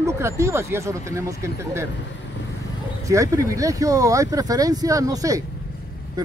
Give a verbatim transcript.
lucrativas y eso lo tenemos que entender. Si hay privilegio, hay preferencia, no sé.